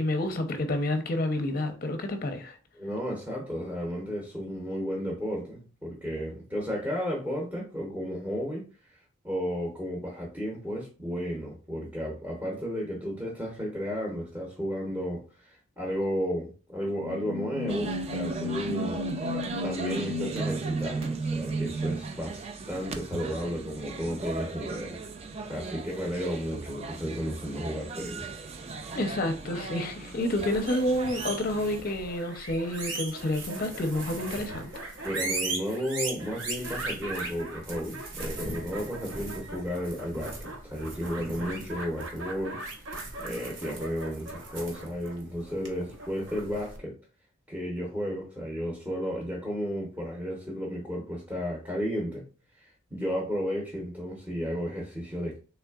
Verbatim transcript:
Y me gusta porque también adquiero habilidad, pero ¿qué te parece? No, exacto, realmente es un muy buen deporte, porque, o sea, cada deporte co- como hobby o como pasatiempo es bueno, porque a- aparte de que tú te estás recreando, estás jugando algo, algo, algo nuevo, o sea, tú también estás ejercitando, o sea, que eso es bastante saludable como tú no tienes ni idea. Así que me alegro mucho que tú estés comenzando a jugar tenis. Exacto, sí. ¿Y tú tienes algún otro hobby que, no sé, te gustaría compartir? Un hobby interesante. Mira, mi nuevo, más bien pasatiempo que hobby, eh, pero mi nuevo pasatiempo es jugar al, al básquet. O sea, yo estoy jugando mucho basquetbol, eh, estoy aprendiendo muchas cosas. Entonces, después del básquet que yo juego, o sea, yo suelo, ya como por así decirlo, mi cuerpo está caliente, yo aprovecho entonces y hago ejercicio de